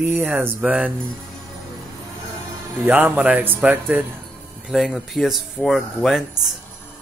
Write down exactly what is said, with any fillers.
He has been beyond what I expected. Playing with P S four Gwent